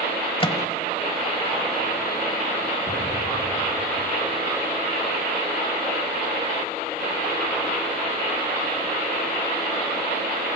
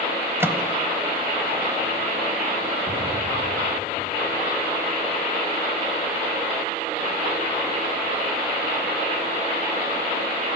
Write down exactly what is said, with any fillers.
(no speech)